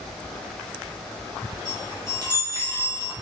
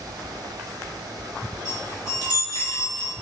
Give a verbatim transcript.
(no speech)